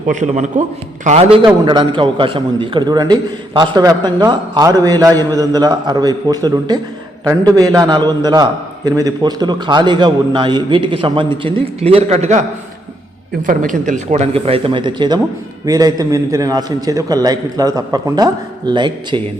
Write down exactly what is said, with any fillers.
పోస్టులు మనకు ఖాళీగా ఉండడానికి అవకాశం ఉంది. ఇక్కడ చూడండి, రాష్ట్ర వ్యాప్తంగా ఆరు వేల ఎనిమిది వందల అరవై పోస్టులు ఉంటే రెండు వేల నాలుగు వందల ఎనిమిది పోస్టులు ఖాళీగా ఉన్నాయి. వీటికి సంబంధించింది క్లియర్ కట్గా ఇన్ఫర్మేషన్ తెలుసుకోవడానికి ప్రయత్నం అయితే చేద్దాము. వీలైతే మీ నుంచి నేను ఆశించేది ఒక లైక్, మిత్రులారా తప్పకుండా లైక్ చేయండి.